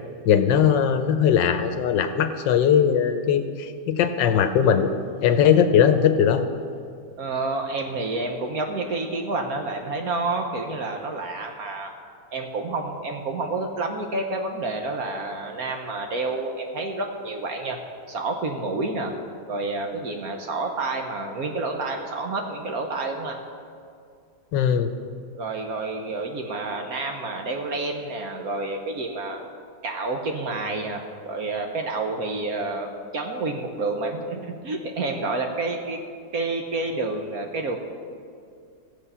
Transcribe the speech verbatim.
nhìn nó nó hơi lạ, so lạ mắt so với ờ, cái cái cách ăn mặc của mình. Em thấy thích gì đó, em thích điều đó. Ờ, em thì em cũng giống như cái ý kiến của anh đó, là em thấy nó kiểu như là nó lạ, mà em cũng không em cũng không có thích lắm với cái cái vấn đề đó là nam mà đeo. Em thấy rất nhiều bạn nha, xỏ khuyên mũi nè, rồi à, cái gì mà xỏ tai mà nguyên cái lỗ tai, xỏ hết nguyên cái lỗ tai đúng không anh? Ừ. Rồi rồi rồi cái gì mà nam mà đeo len nè, rồi cái gì mà cạo chân mày nè, rồi à, cái đầu thì à, chấm nguyên một đường mà em em gọi là cái cái cái cái đường à, cái đường